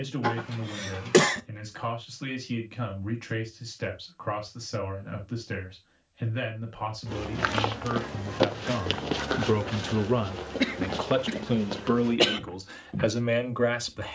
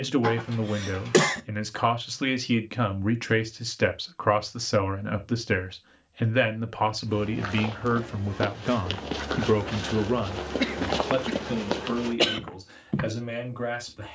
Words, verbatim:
edged away from the window, and as cautiously as he had come retraced his steps across the cellar and up the stairs, and then, the possibility of being heard from without gone, he broke into a run, and clutched between his burly ankles as a man grasps the